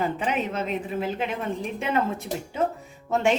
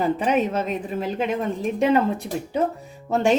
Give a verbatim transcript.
ನಂತರ ಇವಾಗ ಇದ್ರ ಮೇಲ್ಗಡೆ ಒಂದು ಲಿಡ್ಡನ್ನು ಮುಚ್ಚಿಬಿಟ್ಟು ಒಂದು